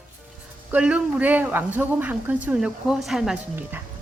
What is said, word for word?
끓는 물에 왕소금 한 큰술 넣고 삶아줍니다.